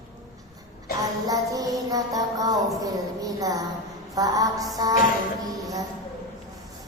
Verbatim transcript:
alladzina taqaw fil bilad fa aksaru fiha